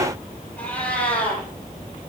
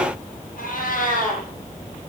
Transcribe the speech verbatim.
(no speech)